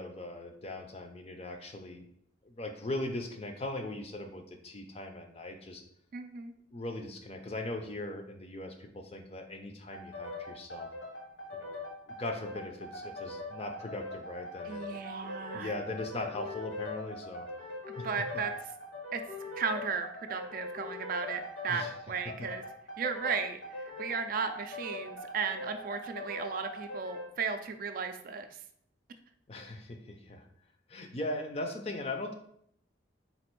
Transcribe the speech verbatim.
of uh, downtime, you need to actually like really disconnect, kind of like what you said with the tea time at night, just Mm-hmm. really disconnect. Because I know here in the U S, people think that any time you have to yourself, you know, God forbid if it's if it's not productive, right? Then Yeah. yeah, then it's not helpful apparently. So But that's it's counterproductive going about it that way because you're right. We are not machines, and unfortunately, a lot of people fail to realize this. yeah, yeah, that's the thing, and I don't